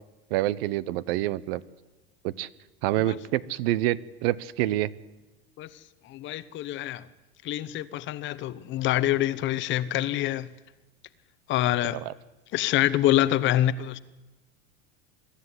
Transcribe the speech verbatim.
Travel के लिए तो बताइए, मतलब कुछ हमें भी बस टिप्स दीजिए ट्रिप्स के लिए। बस वाइफ को जो है क्लीन से पसंद है, तो दाढ़ी उड़ी थोड़ी शेव कर ली है, और क्या बात। शर्ट बोला था पहनने को तो